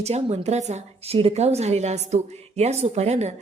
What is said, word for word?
मंत्राचा शिडकाव झालेला असतो। या सुपाऱ्यानं